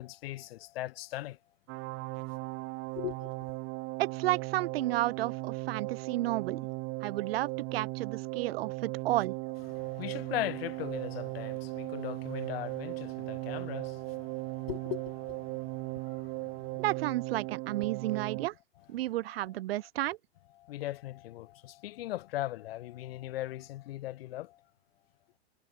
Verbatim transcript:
spaces. That's stunning. It's like something out of a fantasy novel. I would love to capture the scale of it all. We should plan a trip together sometimes. We could document our adventures with our cameras. That sounds like an amazing idea. We would have the best time. We definitely would. So, speaking of travel, have you been anywhere recently that you loved?